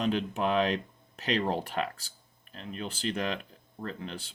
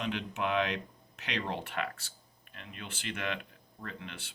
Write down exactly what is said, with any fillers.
funded by payroll tax, and you'll see that written as